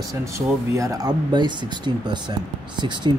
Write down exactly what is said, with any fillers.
percent, so we are up by sixteen percent. sixteen